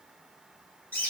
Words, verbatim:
(no speech)